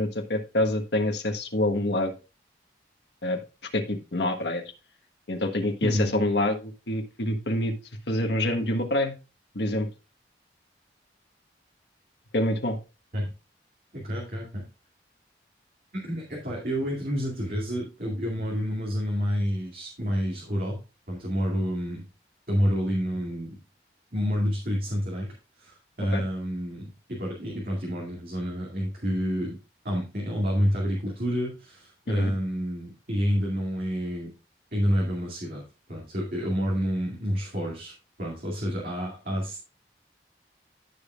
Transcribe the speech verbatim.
ao pé de casa tenho acesso a um lago, uh, porque aqui não há praias. Então tenho aqui acesso a um lago que, que me permite fazer um género de uma praia, por exemplo. É muito bom. É. Ok, ok, ok. Epá, eu em termos de natureza, eu, eu moro numa zona mais, mais rural. Pronto, eu moro, eu moro ali no, moro no distrito de Santarém. Okay. Um, e, e pronto, e moro numa zona em que há, onde há muita agricultura, uhum. um, e ainda não é, ainda não é bem uma cidade. Pronto, eu, eu moro num, nos foros, pronto, ou seja, há, há